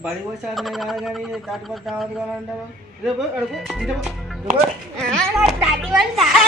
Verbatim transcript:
బడి వచ్చాక కాదు కానీ థర్టీ ఫస్ట్ దావత్ కావాలంటారు రేపు అడుగు